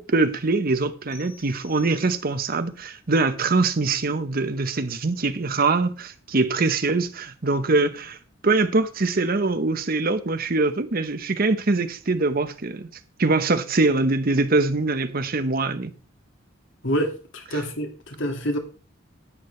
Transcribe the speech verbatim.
peupler les autres planètes. Il faut, on est responsable de la transmission de, de cette vie qui est rare, qui est précieuse. Donc, euh, peu importe si c'est l'un ou c'est l'autre, moi je suis heureux, mais je, je suis quand même très excité de voir ce, que, ce qui va sortir là, des, des États-Unis dans les prochains mois, années. Oui, tout à fait, tout à fait.